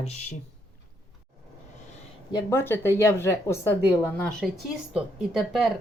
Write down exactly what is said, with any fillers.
далі. Як бачите, я вже осадила наше тісто і тепер